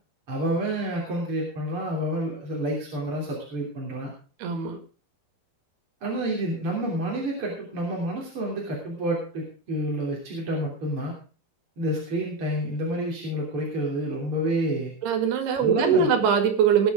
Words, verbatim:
அவன் அவன் account create பண்றான். அவன் அவன் லைக்ஸ் வாங்குறான், சப்ஸ்கிரைப் பண்றான். ஆமா. ஆனா, இது நம்ம மனித கட்டு நம்ம மனச வந்து கட்டுப்பாட்டுக்குள்ள வச்சுக்கிட்டா மட்டும் தான், இந்த ஸ்க்ரீன் டைம் இந்த மாரி விஷயங்கள குறைக்கிறது ரொம்பவே அதனால நல்லதா உடல்நல இருக்கும். பாதிப்புகளுமே